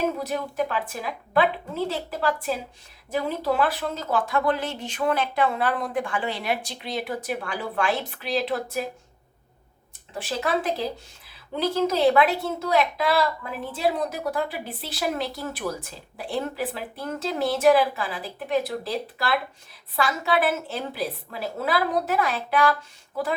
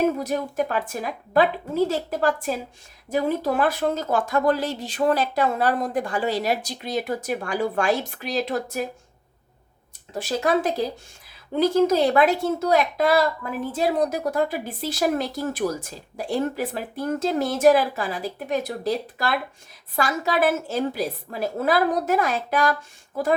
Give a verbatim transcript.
বুঝে উঠতে পারছে না, বাট উনি দেখতে পাচ্ছেন যে উনি তোমার সঙ্গে কথা বললেই ভীষণ একটা ওনার মধ্যে ভালো এনার্জি ক্রিয়েট হচ্ছে, ভালো ভাইবস ক্রিয়েট হচ্ছে। তো সেখান থেকে উনি কিন্তু এবারে কিন্তু একটা মানে নিজের মধ্যে কোথাও একটা ডিসিশন মেকিং চলছে। দ্য এমপ্রেস মানে তিনটে মেজর আর কানা দেখতে পেয়েছো, death card, sun card and empress, মানে ওনার মধ্যে না একটা কোথাও